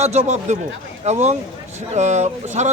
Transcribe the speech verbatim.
জবাব দেব এবং সারা